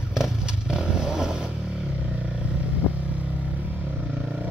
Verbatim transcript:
(no speech)